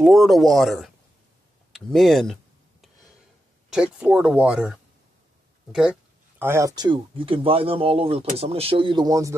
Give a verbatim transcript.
Florida water. Men, take Florida water. Okay? I have two. You can buy them all over the place. I'm going to show you the ones that